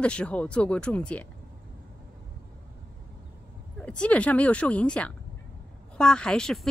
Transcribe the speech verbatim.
的时候做过重剪，基本上没有受影响，花还是非